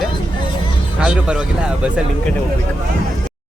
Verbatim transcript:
ಆದರೂ ಪರವಾಗಿಲ್ಲ ಬಸ್ಸಲ್ಲಿ ನಿಂತ್ಕೊಂಡೆ ಹೋಗ್ಬೇಕು.